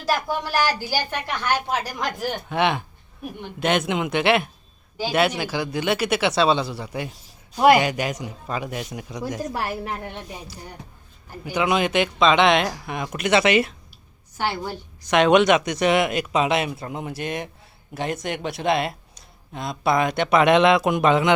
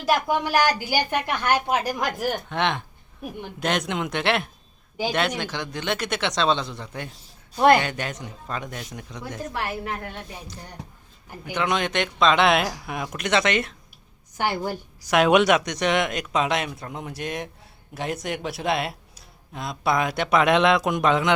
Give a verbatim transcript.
दाखवा मला दिल्याचा का हाय पाड माझं. हा द्यायच नाही म्हणतोय काय? द्यायच नाही. खरंच दिलं की ते कसावाला सुद्धा आहे. द्यायचं नाही पाड द्यायचं नाही. खरंच द्यायचं बाळणाऱ्याला द्यायचं. मित्रांनो इथे एक पाडा आहे. कुठली जात आहे? सायवल. सायवल जातीचं एक पाडा आहे मित्रांनो. म्हणजे गाईचं एक बछडा आहे. पा त्या पाड्याला कोण बाळगणार